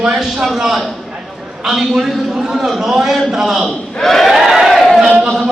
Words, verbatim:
রায় আমি মনে করি রয়ের দালাল।